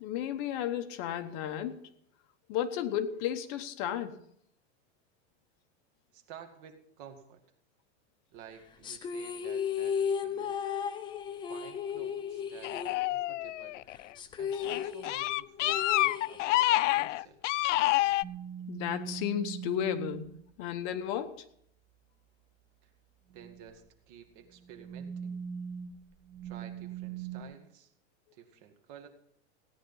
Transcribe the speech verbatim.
Maybe I will try that. What's a good place to start? Start with comfort, like listening that helps Scream you find clothes that feel comfortable and also make you feel good about yourself. That seems doable. And then what? Then just keep experimenting. Try different styles, different colors,